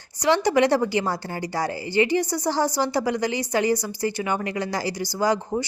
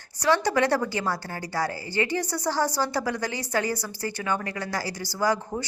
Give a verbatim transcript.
ಸ್ವಂತ ಬಲದ ಬಗ್ಗೆ ಮಾತನಾಡಿದ್ದಾರೆ. ಜೆಡಿಎಸ್ ಸಹ ಸ್ವಂತ ಬಲದಲ್ಲಿ ಸ್ಥಳೀಯ ಸಂಸ್ಥೆ ಚುನಾವಣೆಗಳನ್ನು ಎದುರಿಸುವ ಘೋಷಣೆ